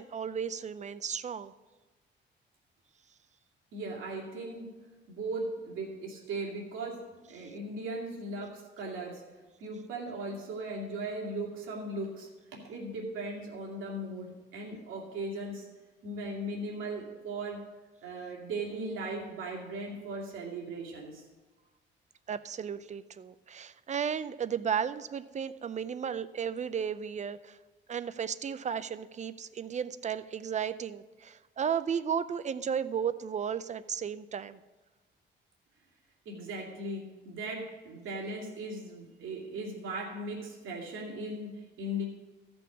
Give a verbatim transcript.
always remain strong. Yeah, I think both will stay because uh, Indians loves colors. People also enjoy look some looks. It depends on the mood and occasions. Mi- Minimal for uh, daily life, vibrant for celebrations. Absolutely true. And the balance between a minimal everyday wear and a festive fashion keeps Indian style exciting. Uh, we go to enjoy both worlds at same time. Exactly. That balance is is what makes fashion in India